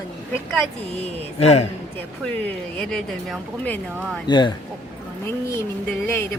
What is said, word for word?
백 가지 산 예. 이제 풀 예를 들면 보면은 예. 꼭 냉이, 민들레, 이렇게